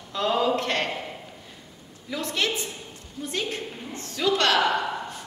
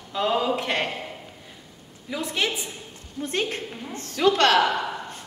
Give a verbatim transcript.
Okay, los geht's. Musik? Mhm. Super!